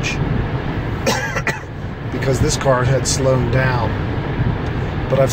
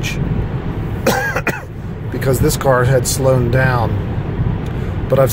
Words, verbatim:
because this car had slowed down. But I've